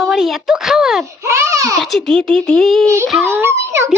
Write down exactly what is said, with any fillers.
আমার এত খাওয়ার, ঠিক আছে দে দে দে খা।